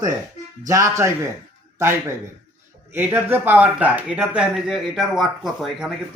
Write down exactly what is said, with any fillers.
যা চাইবেন তাই পাইবেন। এটার যে পাওয়ারটা, এটার দেখেন এই যে এটার ওয়াট কত, এখানে কিন্তু